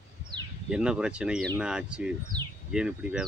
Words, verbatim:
என்ன பிரச்சனை, என்ன ஆச்சு, ஏன் இப்படி வேதனை